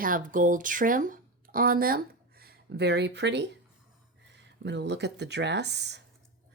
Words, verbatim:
have gold trim on them. Very pretty. I'm going to look at the dress.